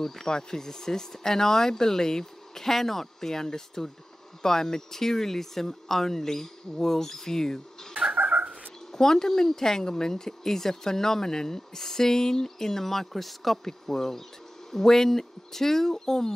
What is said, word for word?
by physicists, and I believe cannot be understood by a materialism-only worldview. Quantum entanglement is a phenomenon seen in the microscopic world. When two or more